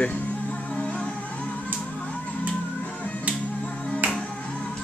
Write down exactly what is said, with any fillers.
Okay.